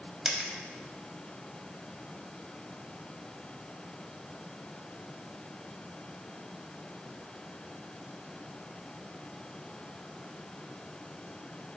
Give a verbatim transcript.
(no speech)